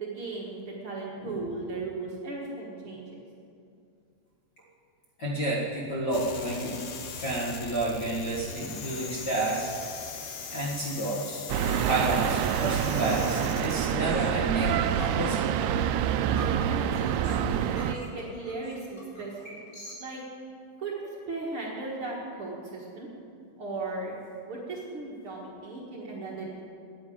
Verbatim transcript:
The game, the talent pool, the rules, everything changes. And yet, people love to make fans log endlessly to look stats, fancy dots, icons, personal bags. It's never ending. Impossible. Today's get hilarious and specific. Like, could this play handle that code system? Or would this team dominate in another league?